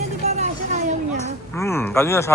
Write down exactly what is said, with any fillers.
Di ba, Rasha, ayaw niya? Hmm, kanina